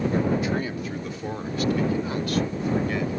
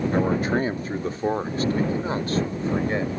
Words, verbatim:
Our tramp through the forest did not soon forget